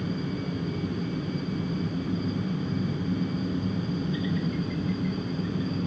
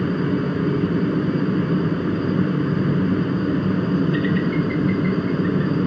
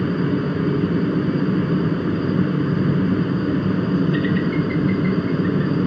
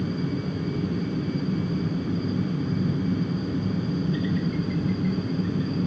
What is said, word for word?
(no speech)